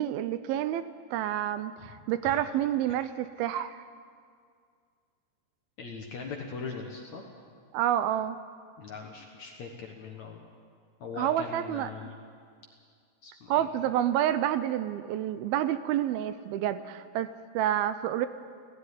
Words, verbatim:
اللي كانت آم، بتعرف مين بيمارس السحر. الكلام ده كان في اوريجينال صح؟ اه اه. لا مش مش فاكر منه أوي. هو هو ساعة كان ما آه، اسمه هو ايه؟ في ذا فامباير بهدل ال... ال... بهدل كل الناس بجد. بس آه، في